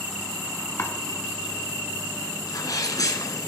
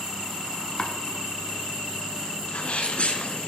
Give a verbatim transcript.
(no speech)